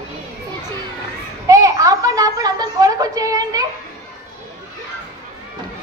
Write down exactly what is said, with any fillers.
ఏ ఆపండి ఆపండి అందరు గోడకు వచ్చేయండి.